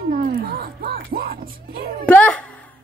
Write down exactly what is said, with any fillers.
Bah!